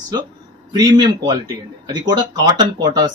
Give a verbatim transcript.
లో premium quality అండి, అది కూడా కాటన్ కోటాస్